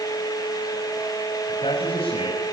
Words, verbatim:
Congratulations.